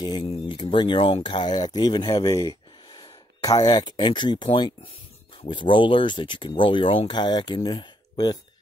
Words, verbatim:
kayaking. You can bring your own kayak. They even have a kayak entry point with rollers that you can roll your own kayak into with.